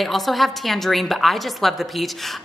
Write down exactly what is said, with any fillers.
I also have tangerine, but I just love the peach.